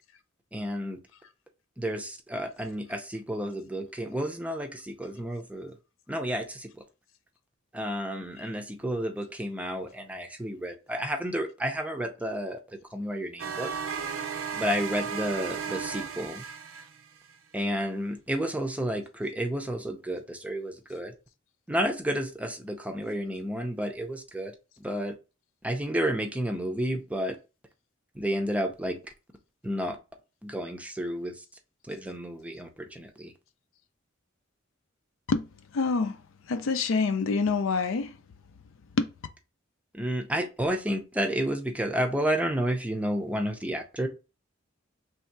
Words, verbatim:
and there's a, a, a sequel of the book. Well, it's not like a sequel. It's more of a no. Yeah, it's a sequel. Um, and the sequel of the book came out, and I actually read. I haven't. I haven't read the the Call Me by Your Name book, but I read the the sequel, and it was also like pre. It was also good. The story was good. Not as good as, as the Call Me by Your Name one, but it was good. But I think they were making a movie, but they ended up like not going through with with the movie, unfortunately. Oh, that's a shame. Do you know why? Mm, I oh, I think that it was because I, well, I don't know if you know one of the actor.